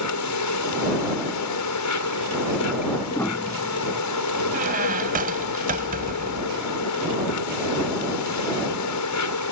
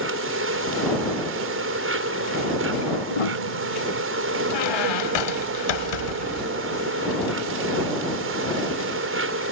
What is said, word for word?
(no speech)